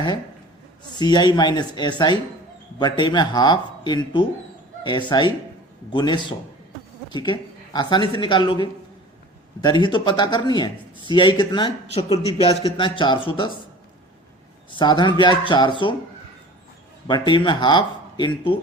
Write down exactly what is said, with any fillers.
है सी आई minus S I बटे में हाफ इंटू एस आई गुने सौ। ठीक है, आसानी से निकाल लोगे। दर ही तो पता करनी है। सी आई कितना है, चक्रवृद्धि ब्याज कितना है, चार सौ दस, साधारण ब्याज चार सौ बटे में हाफ इंटू